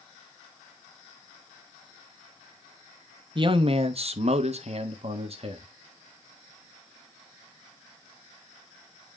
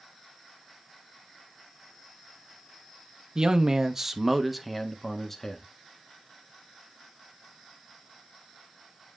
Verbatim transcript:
The young man smote his hand upon his head.